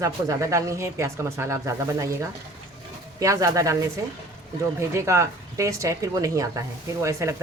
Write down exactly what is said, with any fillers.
आपको ज़्यादा डालनी है। प्याज का मसाला आप ज़्यादा बनाइएगा। प्याज ज़्यादा डालने से जो भेजे का टेस्ट है फिर वो नहीं आता है, फिर वो ऐसा लगता है